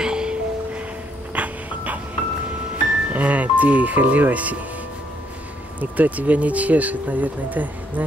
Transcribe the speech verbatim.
А, тихо, Лёсик. Никто тебя не чешет, наверное, да? Да?